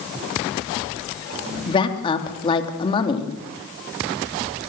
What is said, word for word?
Wrap up like a mummy.